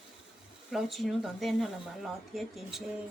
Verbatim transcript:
Lau chỉ nhung tận tên hay là mà lọt thiết tiền chơi